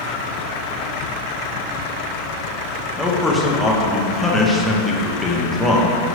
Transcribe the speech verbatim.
No person ought to be punished simply for being drunk.